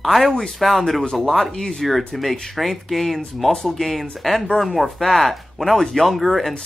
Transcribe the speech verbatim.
I always found that it was a lot easier to make strength gains, muscle gains, and burn more fat when I was younger and